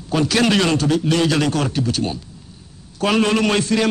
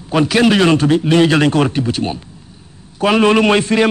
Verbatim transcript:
kon kenn du yonantu bi li ñuy jël dañ ko war a tibb ci moom kon loolu mooy firéem